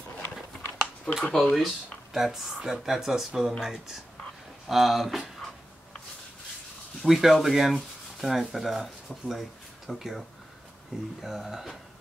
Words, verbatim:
Book the police. That's that. That's us for the night. Um, we failed again tonight, but uh, hopefully Tokyo, he uh,